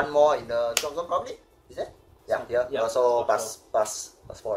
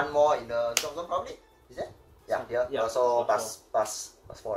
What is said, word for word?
more in the Zhong Zhong comic. Is that? Yeah, here. Yeah. Also pass pass pass forward.